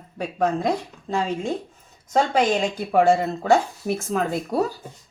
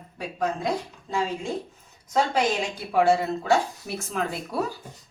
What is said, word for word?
ಹಾಕಬೇಕಪ್ಪ ಅಂದರೆ ನಾವಿಲ್ಲಿ ಸ್ವಲ್ಪ ಏಲಕ್ಕಿ ಪೌಡರನ್ನು ಕೂಡ ಮಿಕ್ಸ್ ಮಾಡಬೇಕು.